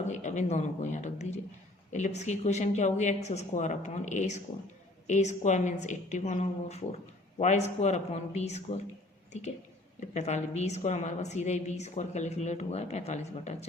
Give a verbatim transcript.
अब इन दोनों को यहाँ रख दीजिए। एलिप्स की इक्वेशन क्या होगी, एक्स स्क्वायर अपॉन ए स्क्वायर, ए square means eighty one over four, Y square upon B square, ठीक है। पैंतालीस, बी स्क्वायर हमारे पास सीधा ही बी स्क्वायर कैलकुलेट हुआ है पैंतालीस बटा चार।